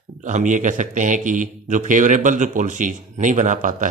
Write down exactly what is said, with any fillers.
हम ये कह सकते हैं कि जो फेवरेबल जो पॉलिसी नहीं बना पाता है